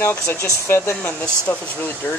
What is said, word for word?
now because I just fed them and this stuff is really dirty.